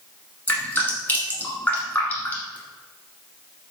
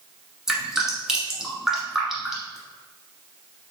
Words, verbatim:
(no speech)